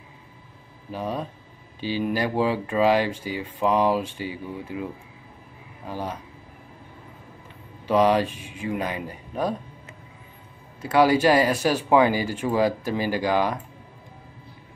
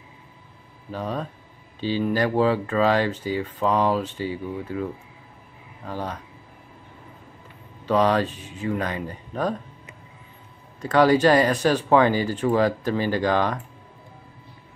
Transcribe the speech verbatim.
နော်ဒီ network drives တွေ files တွေကိုသူတို့ဟာလားတွားယူနိုင်တယ်နော်ဒီခါလေးကျရင် access point တွေတချို့ကတမင်တကာ